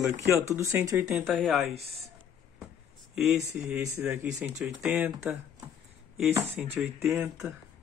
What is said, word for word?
Aqui, ó, tudo cento e oitenta reais. Esse, esse daqui cento e oitenta. Esse cento e oitenta.